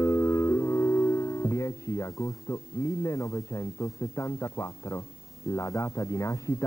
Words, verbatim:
dieci agosto millenovecentosettantaquattro, la data di nascita